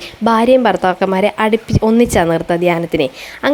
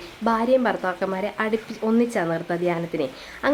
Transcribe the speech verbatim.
ഭാര്യയും ഭർത്താക്കന്മാരെ അടുപ്പി ഒന്നിച്ചാണ് നിർത്തുക ധ്യാനത്തിനെ.